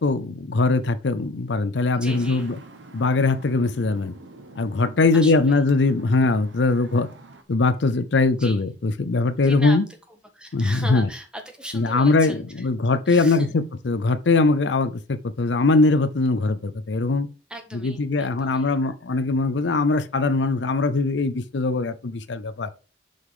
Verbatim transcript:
তো ঘরে থাকতে পারেন। তাইলে আপনি জি, জি। কিন্তু বা বাঘের হাত থেকে বেঁচে যাবেন। আর ঘরটাই যদি আসলেই। আপনার যদি হ্যাঁ, ঘ বাঘ তো ট্রাই জি। করবে। তো সে ব্যাপারটা জি, না এরকম আপনি খুব হ্যাঁ, আপনি খুব সুন্দর আমরা বলেছেন। ওই ঘরটাই আপনাকে সেভ করতে হবে। ঘরটাই আমাকে আমাকে সেভ করতে হবে যে আমার নিরাপত্তার জন্য ঘরের দরকার। এরকম দিকে, একদমই, দিকে এখন একদমই। আমরা ম অনেকে মনে করি যে আমরা সাধারণ মানুষ। আমরা ভেবে এই বিশ্বজগৎ এত বিশাল ব্যাপার।